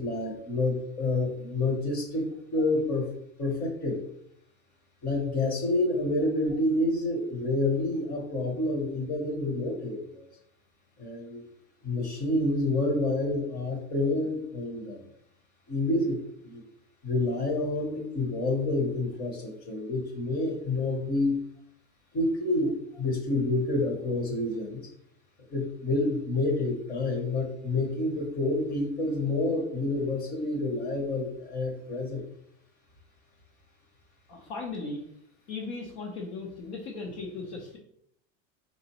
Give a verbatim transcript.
like log, uh, logistic uh, perf- perfective. Like gasoline availability is rarely a problem even in remote areas, and machines worldwide are trained on them. E Vs rely on evolving infrastructure which may not be quickly distributed across regions. It will may take time, but making petrol vehicles more universally reliable at present. Uh, finally, E Vs contribute significantly to sustain